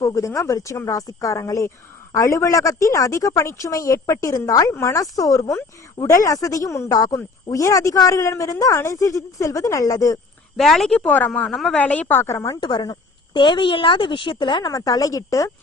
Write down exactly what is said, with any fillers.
போகுதுங்க விருச்சிகம் ராசிக்காரங்களே. அலுவலகத்தில் அதிக பணிச்சுமை ஏற்பட்டிருந்தால் மனசோர்வும் உடல் அசதியும் உண்டாகும். உயர் அதிகாரிகளிடமிருந்து அனுசரித்து செல்வது நல்லது. வேலைக்கு போறோமா, நம்ம வேலையை பாக்குறோமான்ட்டு வரணும். தேவையில்லாத விஷயத்துல நம்ம தலையிட்டு